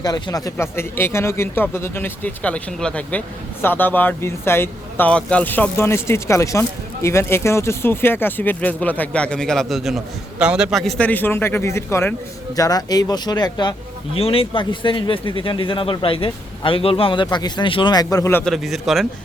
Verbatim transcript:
Collection আছে, plus এখানেও কিন্তু আপনাদের জন্য স্টিচ কালেকশনগুলো থাকবে, সাদাবার্ড, বিন সাইড, তাওয়াক্কাল, সব ধরনের স্টিচ কালেকশন। ইভেন এখানে হচ্ছে সুফিয়া কাশিফের ড্রেসগুলো থাকবে আগামীকাল আপনাদের জন্য। তো আমাদের পাকিস্তানি শোরুমটা একটা ভিজিট করেন, যারা এই বছরে একটা ইউনিক পাকিস্তানি ড্রেস নিতে চান রিজনেবল প্রাইসে, আমি বলবো আমাদের পাকিস্তানি শোরুম একবার হলে আপনারা ভিজিট করেন।